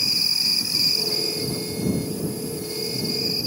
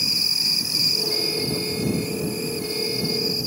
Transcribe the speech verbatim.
(no speech)